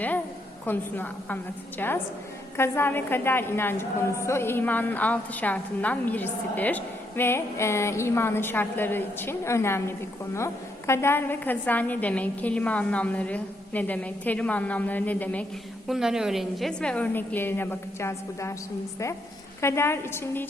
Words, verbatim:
konusunu anlatacağız. Kaza ve kader inancı konusu imanın altı şartından birisidir ve e, imanın şartları için önemli bir konu. Kader ve kaza ne demek, kelime anlamları ne demek, terim anlamları ne demek, bunları öğreneceğiz ve örneklerine bakacağız bu dersimizde. Kader içinde